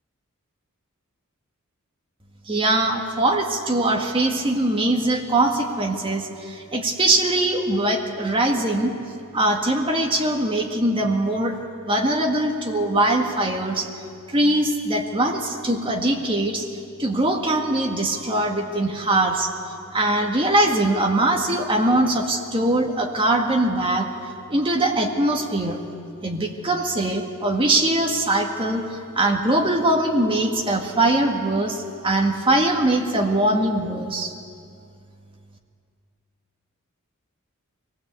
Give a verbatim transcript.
Yeah, forests too are facing major consequences, especially with rising uh, temperature, making them more vulnerable to wildfires. Trees that once took a decades to grow can be destroyed within hours, and realizing a massive amounts of stored uh, carbon back into the atmosphere. It becomes a, a vicious cycle, and global warming makes a fire worse, and fire makes a warming worse.